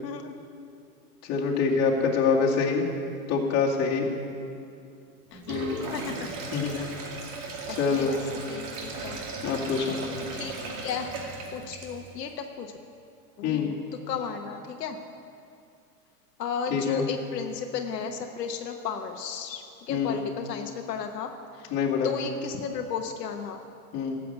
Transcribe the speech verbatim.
चलो ठीक है, आपका जवाब है सही, तुक्का सही। चलो आप पूछो। ठीक है, पूछती हूँ, ये टफ पूछो, हम्म तुक्का मारना, ठीक है। आ, ठीक जो है। एक प्रिंसिपल है सेपरेशन ऑफ पावर्स, ठीक है, हम्म पॉलिटिकल साइंस में पढ़ा था, नहीं तो ये पढ़ा। किसने प्रपोज किया था? हम्म